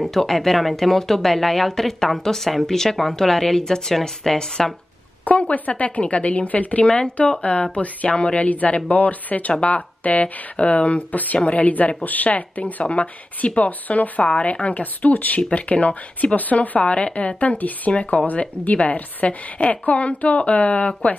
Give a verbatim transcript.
è veramente molto bella e altrettanto semplice quanto la realizzazione stessa. Con questa tecnica dell'infeltrimento eh, possiamo realizzare borse, ciabatte, eh, possiamo realizzare pochette, insomma si possono fare anche astucci, perché no, si possono fare eh, tantissime cose diverse, e conto eh,